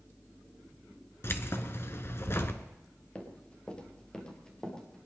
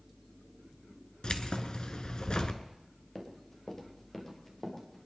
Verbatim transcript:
(no speech)